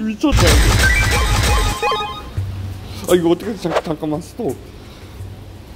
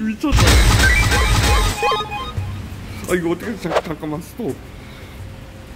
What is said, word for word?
미쳤다. 아 이거 어떻게 잠, 잠깐만 스톱.